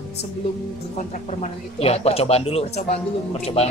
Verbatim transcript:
sebelum kontrak permanen itu ya, ada percobaan dulu percobaan dulu percobaan